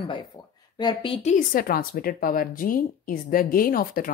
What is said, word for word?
by four, where P T is the transmitted power, G is the gain of the transmitted